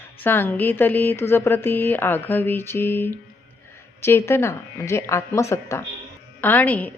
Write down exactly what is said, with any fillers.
सांगितली तुझ प्रती आघवीची. चेतना म्हणजे आत्मसत्ता आणि